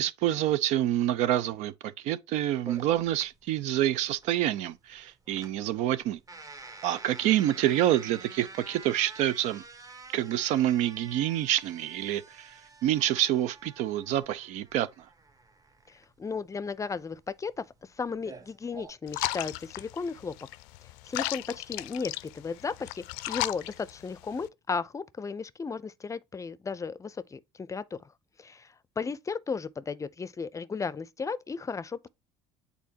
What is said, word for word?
Использовать многоразовые пакеты, главное следить за их состоянием и не забывать мыть. А какие материалы для таких пакетов считаются как бы самыми гигиеничными или меньше всего впитывают запахи и пятна? Но для многоразовых пакетов самыми гигиеничными считаются силикон и хлопок. Силикон почти не впитывает запахи, его достаточно легко мыть, а хлопковые мешки можно стирать при даже высоких температурах. Полиэстер тоже подойдет, если регулярно стирать и хорошо